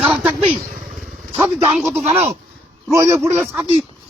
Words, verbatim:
কারা থাকবি? ছাতি দাম কত জানো? রোহিঙ্গা ফুটলে ছাতি